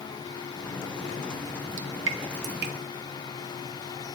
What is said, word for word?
(no speech)